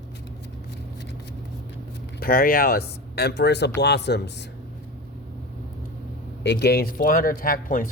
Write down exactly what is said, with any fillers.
Paralysis, Empress of Blossoms. It gains four hundred attack points